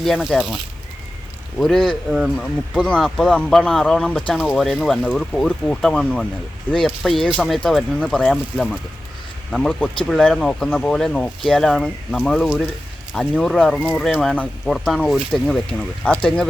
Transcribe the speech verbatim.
ാണ് കയറുന്നത്. ഒരു മുപ്പത് നാൽപ്പത് അമ്പതെണ്ണം അറുപതെണ്ണം വെച്ചാണ് ഓരോന്ന് വന്നത്. ഒരു ഒരു കൂട്ടമാണ് വന്നത്. ഇത് എപ്പോൾ ഏത് സമയത്താണ് വരുന്നതെന്ന് പറയാൻ പറ്റില്ല നമുക്ക്. നമ്മൾ കൊച്ചു പിള്ളേരെ നോക്കുന്ന പോലെ നോക്കിയാലാണ് നമ്മൾ ഒരു അഞ്ഞൂറ് രൂപ അറുന്നൂറ് രൂപ വേണം കൊടുത്താണ് ഒരു തെങ്ങ് വെക്കുന്നത്. ആ തെങ്ങ്